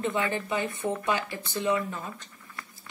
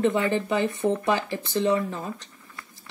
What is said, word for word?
divided by four pi epsilon naught.